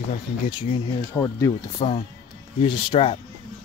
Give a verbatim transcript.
If I can get you in here, it's hard to do with the phone. Use a strap.